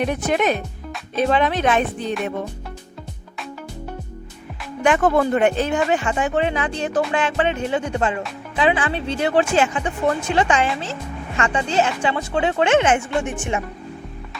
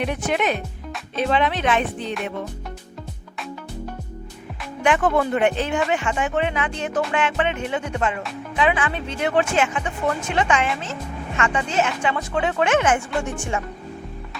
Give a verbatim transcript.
নেড়ে চেড়ে এবার আমি রাইস দিয়ে দেব। দেখো বন্ধুরা, এইভাবে হাতায় করে না দিয়ে তোমরা একবারে ঢেলেও দিতে পারো, কারণ আমি ভিডিও করছি, এক হাতে ফোন ছিল, তাই আমি হাতা দিয়ে এক চামচ করে করে রাইসগুলো দিচ্ছিলাম।